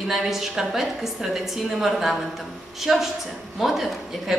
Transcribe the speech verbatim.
І навіть шкарпетки з традиційним орнаментом. Що ж це? Мода, яка